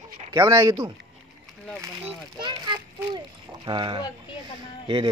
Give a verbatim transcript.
क्या बनाएगी तू? हाँ ये